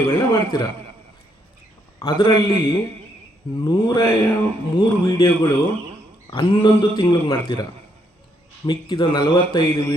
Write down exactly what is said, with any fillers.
ಮಾಡ್ತೀರಾ. ಅದರಲ್ಲಿ ನೂರ ಮೂರು ವಿಡಿಯೋಗಳು ಹನ್ನೊಂದು ತಿಂಗಳಿಗೆ ಮಾಡ್ತೀರಾ. ಮಿಕ್ಕಿದ ನಲವತ್ತೈದು